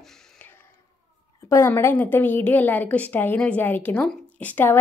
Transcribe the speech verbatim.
അപ്പോൾ നമ്മുടെ ഇന്നത്തെ വീഡിയോ എല്ലാവർക്കും ഇഷ്ടമായി എന്ന് വിചാരിക്കുന്നു. ഇഷ്ടമാവുക